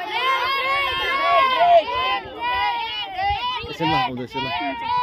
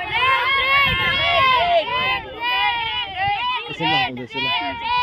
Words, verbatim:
Xin lỗi, xin lỗi.